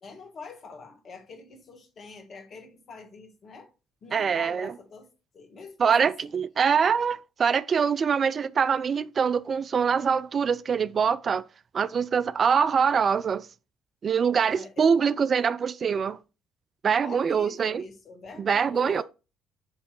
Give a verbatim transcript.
né? Não vai falar. É aquele que sustenta, é aquele que faz isso, né? Não É, abraça torcer. Mesmo que fora que, assim. é, fora que ultimamente ele tava me irritando com o som nas alturas que ele bota umas músicas horrorosas. Em lugares É, públicos ainda por cima. é Vergonhoso, horrível hein? isso, vergonhoso. Vergonhoso.